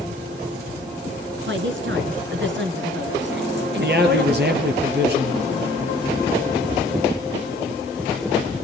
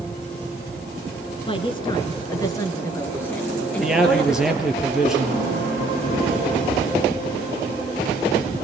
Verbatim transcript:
By this time, the sons of Ephraim. The abbey was amply provisioned.